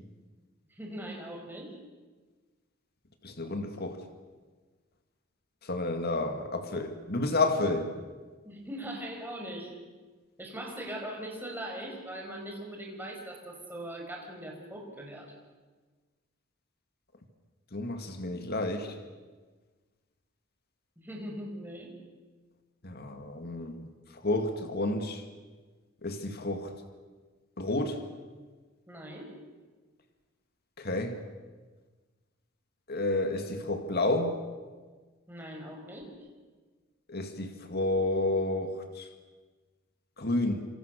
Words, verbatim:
Nein, auch nicht. Du bist eine runde Frucht. Sondern ein Apfel. Du bist ein Apfel. Nein, auch nicht. Ich mach's dir gerade auch nicht so leicht, weil man nicht unbedingt weiß, dass das zur Gattung der Frucht gehört. Du machst es mir nicht leicht. Nee. Ja, ähm, Frucht, rund. Ist die Frucht rot? Nein. Okay. Äh, ist die Frucht blau? Nein, auch nicht. Ist die Frucht grün?